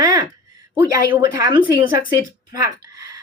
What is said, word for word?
ผู้ใหญ่อุปถัมภ์สิ่งศักดิ์สิทธิ์ผลัก